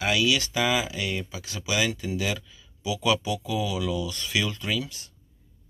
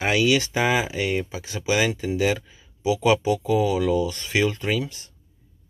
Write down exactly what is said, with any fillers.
ahí está eh, para que se pueda entender poco a poco los fuel trims.